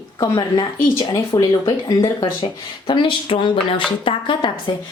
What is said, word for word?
કમરના inch અને ફૂલેલું પેટ અંદર કરશે, તમને સ્ટ્રોંગ બનાવશે, તાકાત આપશે,